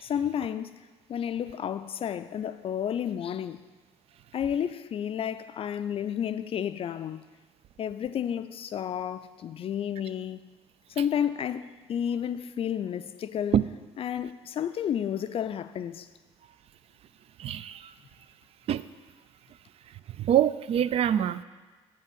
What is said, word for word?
Sometimes, when I look outside in the early morning, I really feel like I am living in K drama. Everything looks soft, dreamy. Sometimes I even feel mystical and something musical happens. Oh, K drama.